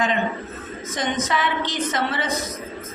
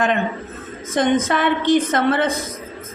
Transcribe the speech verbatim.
कारण संसार की समरस